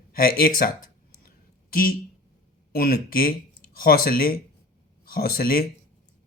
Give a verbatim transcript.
है एक साथ कि उनके हौसले हौसले